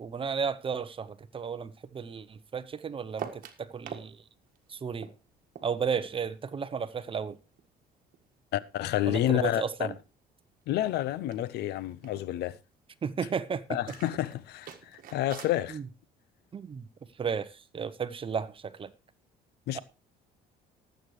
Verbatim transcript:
وبناء عليه أقدر أرشح لك. أنت أولا بتحب الفرايد تشيكن ولا ممكن تاكل سوري؟ أو بلاش إيه، تاكل لحمة ولا فراخ الأول؟ ولا أنت نباتي خلينا. أصلا؟ لا لا لا، من نباتي ايه يا عم، اعوذ بالله. آه، فراخ. فراخ يعني ما بتحبش اللحم شكلك. مش